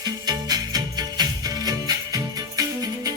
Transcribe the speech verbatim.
(no speech)